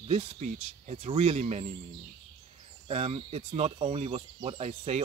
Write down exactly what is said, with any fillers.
this speech has really many meanings. Um, it's not only what, what I say